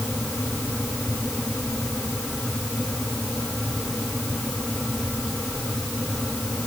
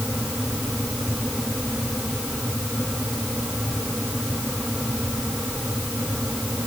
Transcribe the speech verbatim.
(no speech)